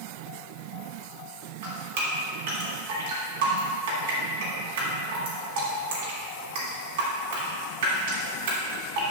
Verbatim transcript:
(no speech)